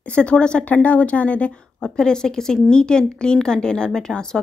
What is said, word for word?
इसे थोड़ा सा ठंडा हो जाने दें और फिर इसे किसी नीट एंड क्लीन कंटेनर में ट्रांसफ़र